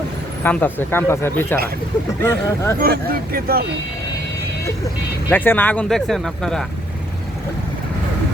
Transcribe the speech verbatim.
কান্তাছে কান্তাছে বেচারা। দেখছেন আগুন, দেখছেন আপনারা?